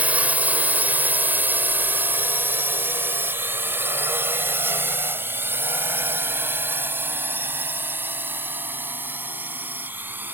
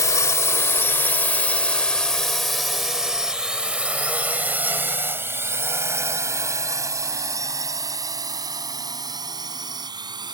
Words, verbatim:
(no speech)